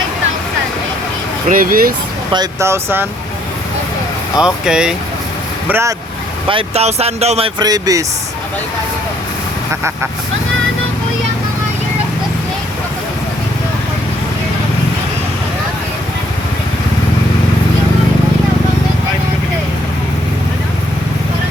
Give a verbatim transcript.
Previous? five thousand? Okay. Brad, five thousand daw may freebies. Mga ano kuya, mga Year of the Snake.